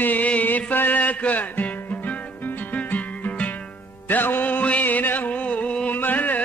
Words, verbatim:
فلكا تأويله